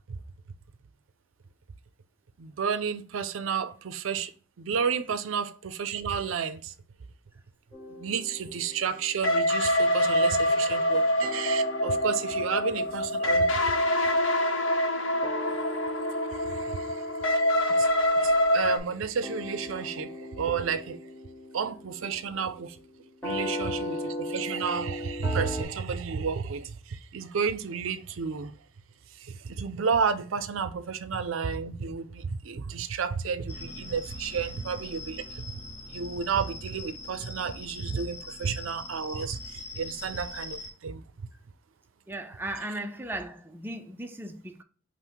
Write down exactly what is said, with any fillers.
Burning personal profession blurring personal professional lines leads to distraction, reduced focus, and less efficient work. Of course, if you're having a personal, um, unnecessary relationship or like an unprofessional prof- relationship with a professional person, somebody you work with, is going to lead to it will blur out the personal and professional line. You will be eh, distracted. You'll be inefficient. Probably you'll be you will now be dealing with personal issues during professional hours. You understand that kind of thing? Yeah, a- and I feel like thi- this is bec-